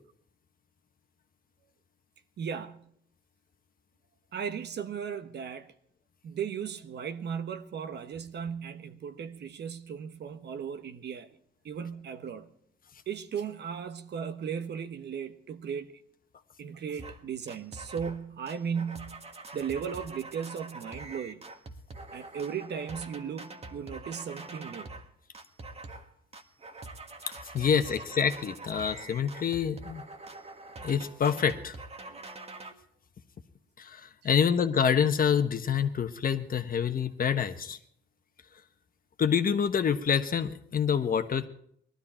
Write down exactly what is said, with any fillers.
Yeah, I read somewhere that they use white marble for Rajasthan and imported precious stone from all over India, even abroad. Each stone is ca- carefully inlaid to create intricate designs. So I mean, the level of details of mind blowing. And every times you look, you notice something new. Yes, exactly. The cemetery is perfect. And even the gardens are designed to reflect the heavenly paradise. So, did you know the reflection in the water